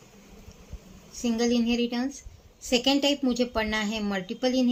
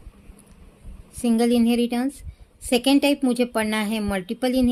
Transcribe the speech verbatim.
Single inheritance. Second type मुझे पढ़ना है मल्टीपल इनहेरिटेंस।